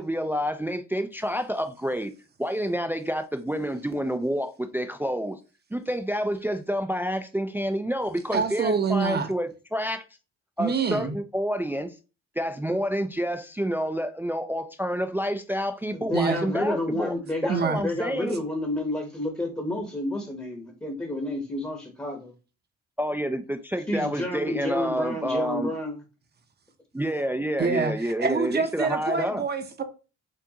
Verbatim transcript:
realize, and they, they've tried to upgrade. Why you think now they got the women doing the walk with their clothes? You think that was just done by accident, Candy? No, because Absolutely they're trying not. to attract a Men. certain audience that's more than just, you know, le, you know, alternative lifestyle people yeah, watching basketball. One, they that's got, what I'm they saying. Got rid of the one the men like to look at the most. And what's her name? I can't think of her name. She was on Chicago. Oh yeah, the, the chick She's that was Jeremy, dating Jeremy um, Brown, um yeah, yeah, yeah, yeah, yeah. And who just did a Playboy spot.